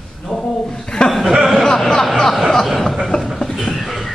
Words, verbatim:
Not always.